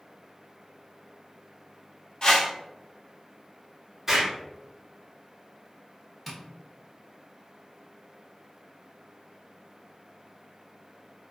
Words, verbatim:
(no speech)